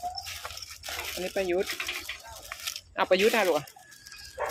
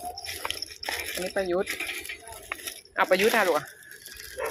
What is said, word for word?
อันนี้ประยุทธ์เอาประยุทธ์อ่ะลูกอ่ะ